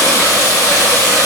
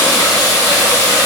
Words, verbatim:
(no speech)